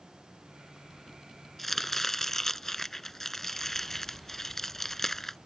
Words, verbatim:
(no speech)